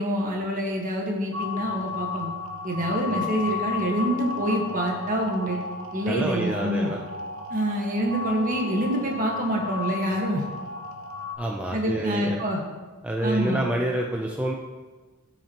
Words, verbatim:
அலுவலகம் ஏதாவது மீட்டிங்னா அவங்க பார்ப்பாங்க. ஏதாவது மெசேஜ் இருக்கான்னு எழுந்து போய் பார்த்தா உண்டு. இல்ல நல்ல இது வழி தான் அதெல்லாம். ஆ எழுந்து கொண்டு போய் எழுந்து போய் பார்க்க மாட்டோம்ல யாரும். ஆமா. அது அது அ ப அது ஆமா. என்னன்னா மனிதர்கள் கொஞ்சம் சோம்